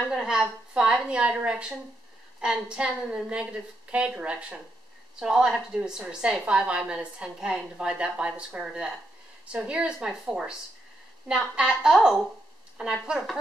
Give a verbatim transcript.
I'm going to have five in the I direction and ten in the negative k direction. So all I have to do is sort of say five i minus ten k and divide that by the square root of that. So here is my force. Now at O, and I put a